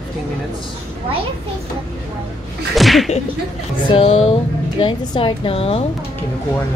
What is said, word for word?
fifteen minutes. Why your face look white? So, we're going to start now. Kinukuha